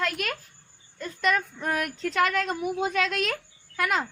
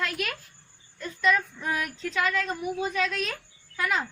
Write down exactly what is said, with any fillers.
ये इस तरफ खिंचा जाएगा, मूव हो जाएगा ये, है ना।